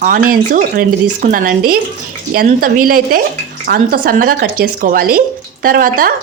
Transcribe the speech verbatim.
Onions రెండు తీసుకున్నానండి. ఎంత వీలైతే అంత సన్నగా కట్ చేసుకోవాలి. తర్వాత